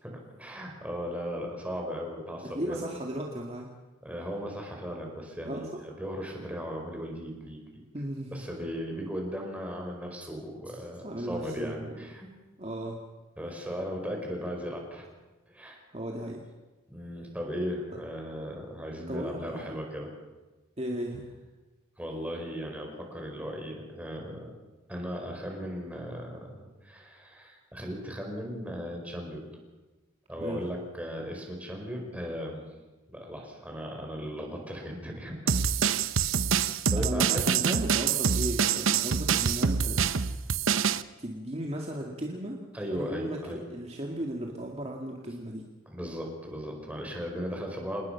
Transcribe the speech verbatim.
اه لا لا لا، صعب قوي، بتعصب هتلاقيه جامد. مسحها دلوقتي ولا حاجة. آه، هو مسحها فعلا، بس اه يعني صح. بيهرش في دراعه وعمال يقول ليك ليك ليك. بس بي- بيجي قدامنا عامل نفسه آه، عامل صامد نفسه. يعني. اه. بس انا متأكد انه عايز يلعب. هو دي حقيقة. مم، طب ايه، آه عايزين طب أقول نلعب لك لعبة على حلوة حاجة. كده. ايه. والله يعني انا بفكر اللي هو ايه، آه انا اخمن، آه اخليك تخمن آه تشامبيون، او اقول امم. لك آه اسم تشامبيون. آه لا لحظة، انا انا اللي لخبطت لك الدنيا. طب انت انا عندك. فاهم انا فاهم انت قصدك ايه، يعني قصدك ان انت تديني مثلا كلمة وانا ايوه اقول ايوه لك ايوه، الشامبيون اللي بتعبر عنه الكلمة دي. بالظبط بالظبط، معلش هي الدنيا دخلت في بعض.